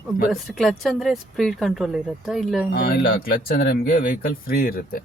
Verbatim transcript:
clutch ಅಂದ್ರೆ speed control ಇರುತ್ತಾ ಇಲ್ಲ ಇಲ್ಲ ಕ್ಲಚ್ ಅಂದ್ರೆ ನಿಮಗೆ ವೆಹಿಕಲ್ ಫ್ರೀ ಇರುತ್ತೆ